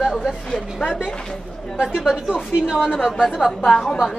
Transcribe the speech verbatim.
Aux filles à Libabe parce que bah tout finir on a basé par parents